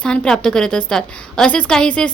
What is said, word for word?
स्थान प्राप्त करत असतात. असेच काहीसे